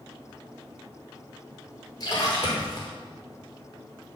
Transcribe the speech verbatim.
(no speech)